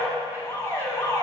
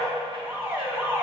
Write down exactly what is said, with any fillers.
(no speech)